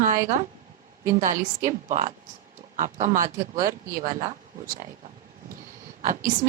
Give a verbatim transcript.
आएगा पैंतालीस के बाद, तो आपका माध्यक वर्ग ये वाला हो जाएगा। अब इसमें